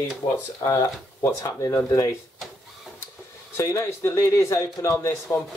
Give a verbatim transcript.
what's uh, what's happening underneath. So you notice the lid is open on this one